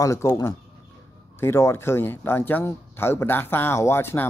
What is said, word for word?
ở là cột nè khi rồi khơi nhỉ đang chẳng thử và đa xa hóa năm